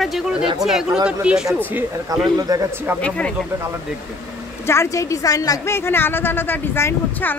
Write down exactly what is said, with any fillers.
যেগুলো দেখছি এগুলো তো টিস্যু, এর কালারগুলো দেখাচ্ছি, আপনারা মনোযোগ দিয়ে কালার দেখবেন। যার যেই ডিজাইন লাগবে এখানে আলাদা আলাদা ডিজাইন হচ্ছে।